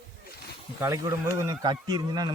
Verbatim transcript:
கலக்கி விடும்போது கொஞ்சம் கட்டி இருந்துச்சுன்னா